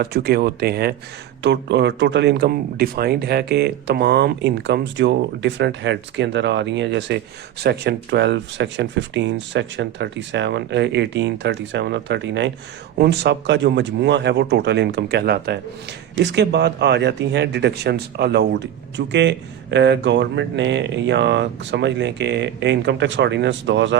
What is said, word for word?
चुके होते हैं तो टोटल इनकम डिफाइंड है कि तमाम इनकम्स जो डिफरेंट हेड्स के अंदर आ रही हैं, जैसे section twelve, section fifteen, section thirty seven, eighteen, thirty seven और थर्टी नाइन, उन सब का जो मजमुआ है वो टोटल इनकम कहलाता है। इसके बाद आ जाती हैं डिडक्शंस अलाउड। चूँकि गवर्नमेंट ने या समझ लें कि इनकम टैक्स ऑर्डिनेंस दो हज़ार